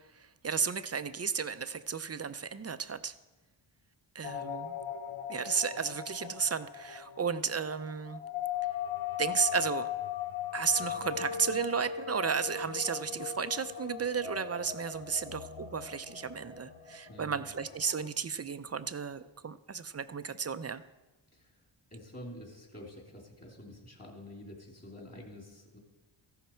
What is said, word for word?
ja, dass so eine kleine Geste im Endeffekt so viel dann verändert hat. Ähm, ja, das ist also wirklich interessant. Und ähm, denkst, also hast du noch Kontakt zu den Leuten oder also haben sich da so richtige Freundschaften gebildet oder war das mehr so ein bisschen doch oberflächlich am Ende, weil man Mhm. vielleicht nicht so in die Tiefe gehen konnte, kom also von der Kommunikation her? Es war es ist, glaube ich, der Klassiker, ist so ein bisschen schade, ne? Jeder zieht so sein eigenes